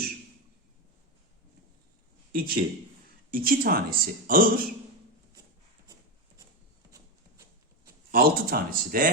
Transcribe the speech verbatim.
iki. iki tanesi ağır. altı tanesi de